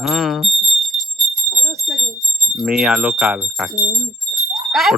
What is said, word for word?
हम्म मी आलो काल काय